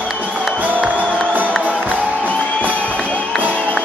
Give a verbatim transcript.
(no speech)